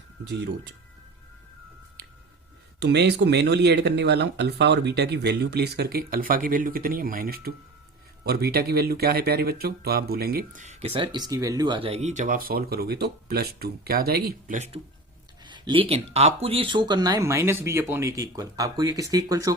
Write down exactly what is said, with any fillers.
Zero. तो मैं इसको मैनुअली ऐड करने वाला हूं अल्फा और बीटा की वैल्यू प्लेस करके। अल्फा की वैल्यू कितनी है माइनस टू और बीटा की वैल्यू क्या है प्यारे बच्चों, तो आप बोलेंगे कि सर इसकी वैल्यू आ जाएगी जब आप सॉल्व करोगे तो प्लस टू, क्या आ जाएगी प्लस टू। लेकिन आपको ये शो करना है माइनस बी अपॉन ए के इक्वल। आपको ये किसके इक्वल शो